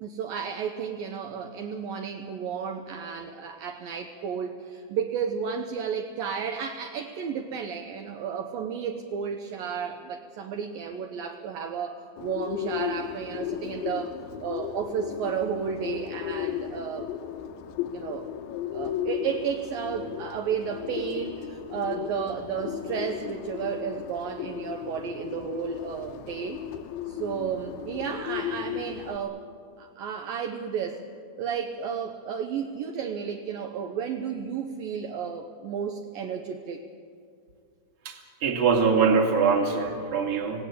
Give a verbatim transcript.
So I, I think, you know, uh, in the morning warm and uh, at night cold, because once you're like tired, I, I, it can depend, like, you know, uh, for me it's cold shower, but somebody can, would love to have a warm shower after, you know, sitting in the uh, office for a whole day. And uh, you know, uh, it, it takes out, away the pain, uh, the the stress whichever is gone in your body in the whole uh, day. So yeah, I, I mean, uh, I, I do this. Like, uh, uh, you, you tell me, like, you know, uh, when do you feel uh, most energetic? It was a wonderful answer from you.